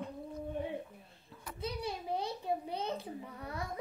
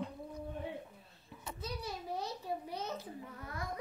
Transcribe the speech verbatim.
Didn't make a mess, Mom.